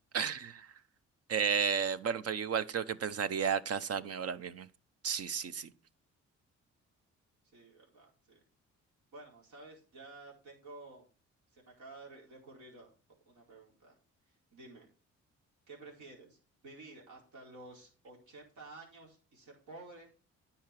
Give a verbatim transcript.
Eh, bueno, pero yo igual creo que pensaría casarme ahora mismo. Sí, sí, sí. Sí, verdad, sí. Bueno, sabes, ya tengo, se me acaba de de ocurrir o- una pregunta. Dime, ¿qué prefieres? ¿Vivir hasta los ochenta años y ser pobre